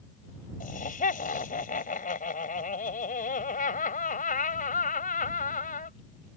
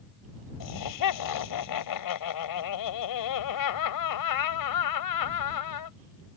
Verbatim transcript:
(no speech)